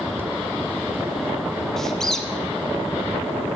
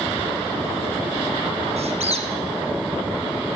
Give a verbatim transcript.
(no speech)